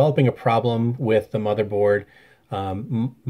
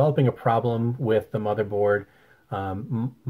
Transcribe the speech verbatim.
developing a problem with the motherboard. Um,